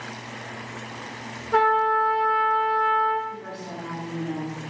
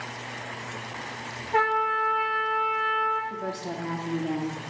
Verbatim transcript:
First up, Matthew again.